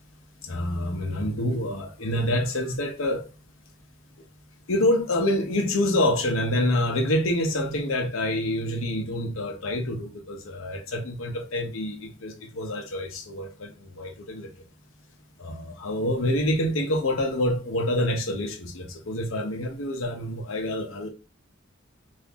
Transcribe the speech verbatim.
Uh, I mean, undo uh, in a, that sense that uh, you don't. I mean, you choose the option, and then uh, regretting is something that I usually don't uh, try to do because uh, at certain point of time, we it was it was our choice. So what can why to regret it? Uh, however, maybe we can think of what are the, what what are the next solutions. Let's suppose if I'm being abused, I'm I will I'll